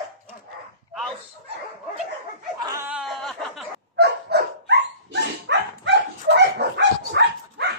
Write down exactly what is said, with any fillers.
Ouch! Ah!